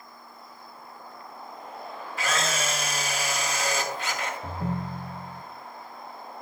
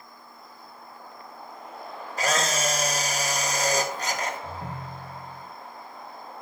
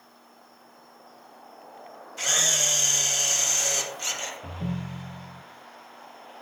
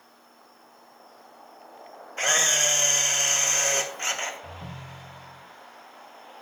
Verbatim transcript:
(no speech)